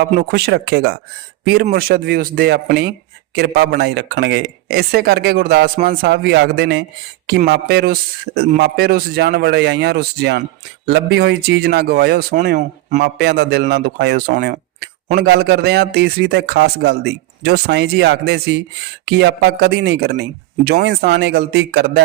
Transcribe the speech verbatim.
ਆਪ ਨੂੰ ਖੁਸ਼ ਰੱਖੇਗਾ। ਪੀਰ ਮੁਰਸ਼ਦ ਵੀ ਉਸਦੇ ਆਪਣੀ ਕਿਰਪਾ ਬਣਾਈ ਰੱਖਣਗੇ। ਇਸੇ ਕਰਕੇ ਗੁਰਦਾਸ ਮਾਨ ਸਾਹਿਬ ਵੀ ਆਖਦੇ ਨੇ ਕਿ ਮਾਪੇ ਰੁੱਸ ਮਾਪੇ ਰੁੱਸ ਜਾਣ ਵਡਿਆਈਆਂ ਰੁੱਸ ਜਾਣ, ਲੱਭੀ ਹੋਈ ਚੀਜ਼ ਨਾ ਗਵਾਇਓ ਸੋਹਣਿਓ, ਮਾਪਿਆਂ ਦਾ ਦਿਲ ਨਾ ਦੁਖਾਇਓ ਸੋਹਣਿਓ। ਹੁਣ ਗੱਲ ਕਰਦੇ ਹਾਂ ਤੀਸਰੀ ਤੇ ਖਾਸ ਗੱਲ ਦੀ, ਜੋ ਸਾਈਂ ਜੀ ਆਖਦੇ ਸੀ ਕਿ ਆਪਾਂ ਕਦੀ ਨਹੀਂ ਕਰਨੀ। ਜੋ ਇਨਸਾਨ ਇਹ ਗਲਤੀ ਕਰਦਾ